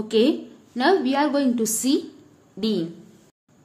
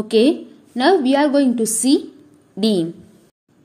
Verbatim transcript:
Okay, now we are going to see D.